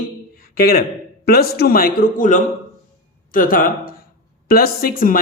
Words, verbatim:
क्या कह रहा है, प्लस टू माइक्रोकूलम तथा प्लस सिक्स